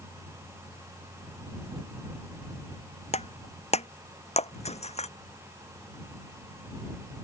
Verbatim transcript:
(no speech)